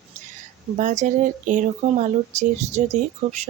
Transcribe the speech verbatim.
বাজারের এরকম আলুর চিপস যদি খুব